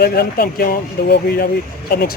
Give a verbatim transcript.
ਸਾਨੂੰ ਧਮਕੀਆਂ ਦਊਗਾ ਕੋਈ ਜਾਂ ਵੀ ਸਾਨੂੰ